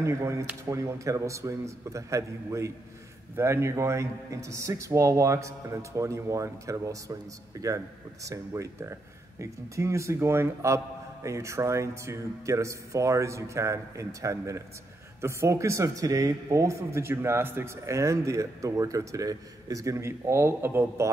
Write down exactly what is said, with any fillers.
You're going into twenty-one kettlebell swings with a heavy weight. Then you're going into six wall walks and then twenty-one kettlebell swings again with the same weight there. You're continuously going up and you're trying to get as far as you can in ten minutes. The focus of today, both of the gymnastics and the, the workout today, is going to be all about body